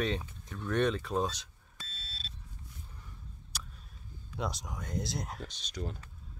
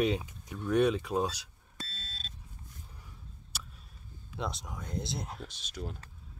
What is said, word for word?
being really close. That's not it, is it? That's a stone.